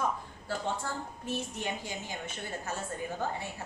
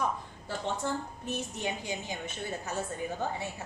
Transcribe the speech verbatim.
top, the bottom, please D M P M me. I will show you the colors available, and then you